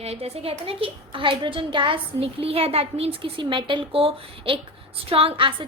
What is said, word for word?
जैसे कहते हैं ना कि हाइड्रोजन गैस निकली है, दैट मीन्स किसी मेटल को एक स्ट्रॉन्ग एसिड